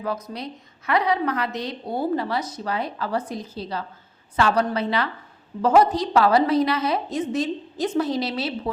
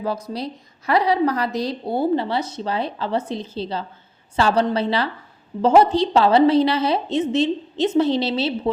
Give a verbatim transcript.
Box में हर हर महादेव ओम नमः शिवाय अवश्य लिखिएगा। सावन महीना बहुत ही पावन महीना है। इस दिन इस महीने में